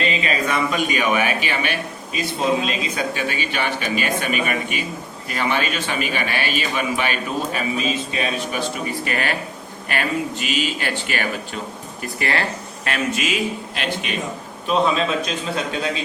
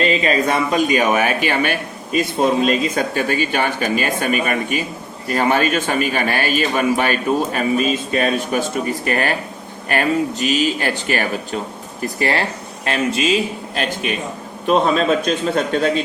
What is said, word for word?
एक एग्जाम्पल दिया हुआ है कि हमें इस फॉर्मूले की सत्यता की जांच करनी है समीकरण की कि हमारी जो समीकरण है ये one by two M we square equal to किसके है, एम जी एच के है बच्चों, किसके है, एम जी एच के। तो हमें बच्चों इसमें सत्यता की